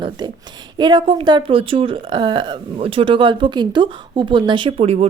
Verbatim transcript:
এরকম তার প্রচুর ছোট গল্প কিন্তু উপন্যাসে পরিবর্তিত